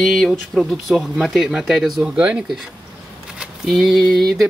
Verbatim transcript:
e outros produtos, matérias orgânicas. E